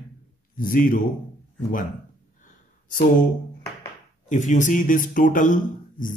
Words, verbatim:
zero, one. So if you see this total